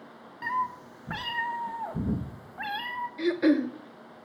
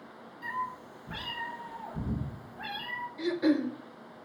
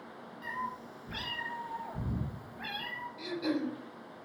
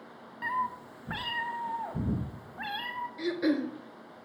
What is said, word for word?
(no speech)